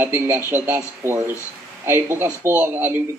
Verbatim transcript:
ating National Task Force ay bukas po ang aming